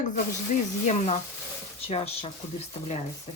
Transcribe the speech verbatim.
Як завжди, з'ємна чаша, куди вставляється